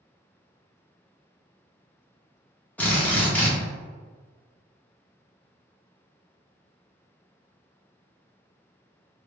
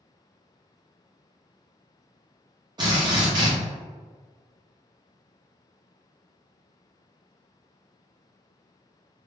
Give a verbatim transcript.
(no speech)